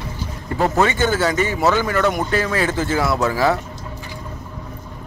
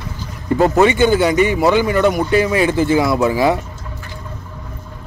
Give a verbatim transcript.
இப்போ பொரிக்கிறதுக்காண்டி முரல் மீனோட முட்டையுமே எடுத்து வச்சுருக்காங்க பாருங்கள்.